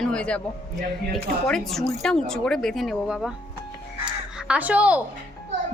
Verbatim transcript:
হয়ে যাব। একটু পরে চুলটা উঁচু করে বেঁধে নেবো বাবা। আসো।